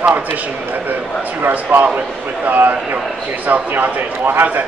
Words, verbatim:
competition that the two guys fought with, with uh, you know, yourself, Deontay. Well, how's that